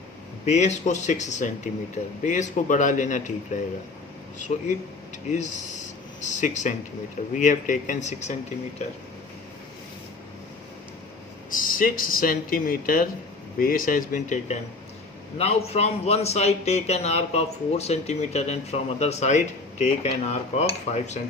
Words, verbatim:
Base को six centimetre, base को बड़ा लेना ठीक रहेगा. So it is six centimetre. We have taken six centimetre. Six centimetre base has been taken. Now from one side take an arc of four centimeter and from other side take an arc of five centimeter.